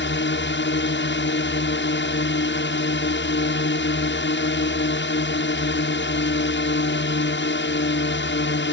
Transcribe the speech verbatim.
(no speech)